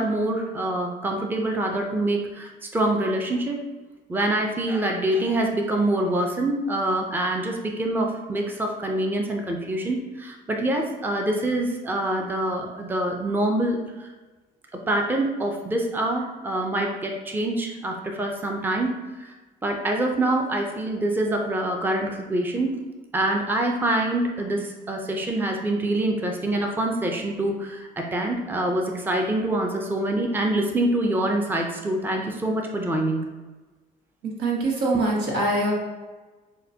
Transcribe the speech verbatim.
more uh, comfortable rather to make strong relationship. When I feel that dating has become more worsen uh, and just became a mix of convenience and confusion. But yes, uh, this is uh, the the normal pattern of this hour, uh, might get changed after for some time, but as of now I feel this is a cur- current situation, and I find this uh, session has been really interesting and a fun session to attend. Uh, was exciting to answer so many and listening to your insights too. Thank you so much for joining. Thank you so much. I